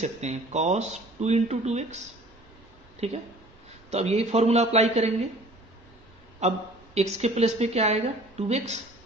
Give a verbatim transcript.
सकते हैं cos two into two x, ठीक है। तो अब यही फॉर्मूला अप्लाई करेंगे। अब x के प्लेस पे क्या आएगा, टू एक्स,